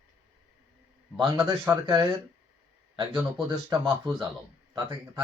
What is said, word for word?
বাংলাদেশ সরকারের একজন উপদেষ্টা মাহফুজ আলম, তাতে